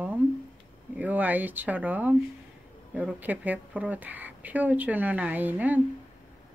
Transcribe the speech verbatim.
이 아이처럼 이렇게 백 퍼센트 다 피워주는 아이는